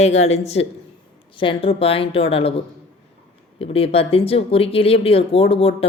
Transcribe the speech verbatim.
கால் inch centre பாயிண்ட்டோட அளவு. இப்படி பத்து இன்ச்சு குறுக்கிலேயே இப்படி ஒரு கோடு போட்ட